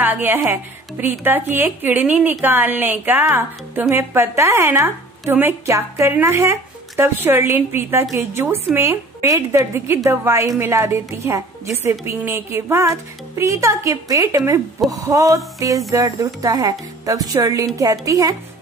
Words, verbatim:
आ गया है प्रीता की एक किडनी निकालने का। तुम्हें पता है ना तुम्हें क्या करना है? तब शर्लिन प्रीता के जूस में पेट दर्द की दवाई मिला देती है, जिसे पीने के बाद प्रीता के पेट में बहुत तेज दर्द उठता है। तब शर्लिन कहती है